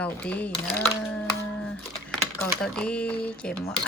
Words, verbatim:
cầu đi nó cầu tao đi chị mà